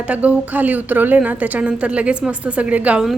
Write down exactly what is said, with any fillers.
आता गहू खाली उतरवले ना त्याच्यानंतर लगेच मस्त सगळे गाळून